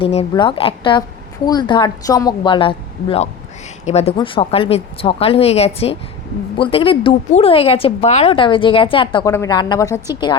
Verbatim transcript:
দিনের ব্লগ, একটা ফুল ধার চমকওয়ালা ব্লগ। এবার দেখুন সকাল সকাল হয়ে গেছে, বলতে গেলে দুপুর হয়ে গেছে, বারোটা বেজে গেছে, আর তখন আমি রান্না বসাচ্ছি।